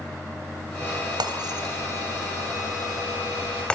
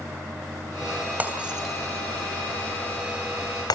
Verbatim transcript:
(no speech)